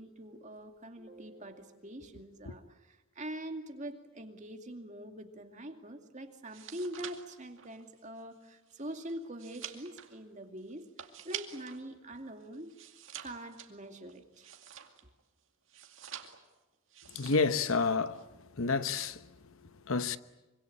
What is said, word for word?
into uh, community participations uh, and with engaging more with the neighbors, like something that strengthens uh, social cohesions in the ways like money alone can't measure it. Yes, uh, that's a